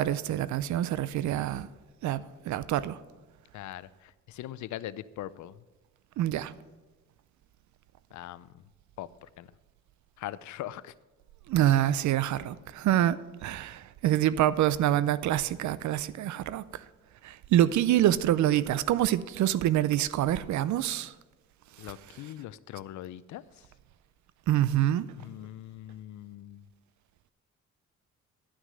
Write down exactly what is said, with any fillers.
Este, la canción se refiere a la, el actuarlo. Claro. Estilo musical de Deep Purple. Ya. Um, pop, ¿por qué no? Hard rock. Ah, sí, era hard rock. Es que Deep Purple es una banda clásica, clásica de hard rock. Loquillo y los trogloditas. ¿Cómo se tituló su primer disco? A ver, veamos. ¿Loquillo y los trogloditas? Uh-huh. Mm.